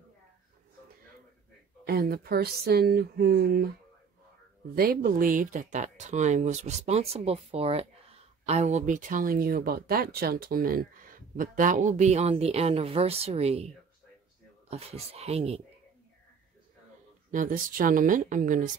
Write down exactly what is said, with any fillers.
And the person whom they believed at that time was responsible for it, I will be telling you about that gentleman, but that will be on the anniversary of his hanging. Now this gentleman, I'm going to